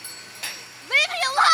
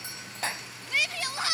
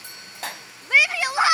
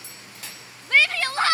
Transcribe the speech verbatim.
Leave me alone!